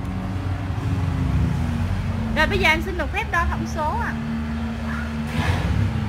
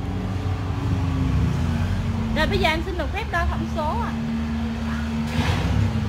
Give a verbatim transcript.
Rồi bây giờ em xin được phép đo thông số à.